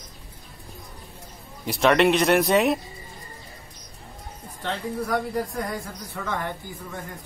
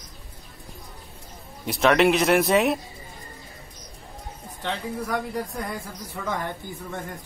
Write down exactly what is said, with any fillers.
Starting किस range से है ये? स्टार्टिंग तो साहब इधर से है, सबसे छोटा है तीस रुपए से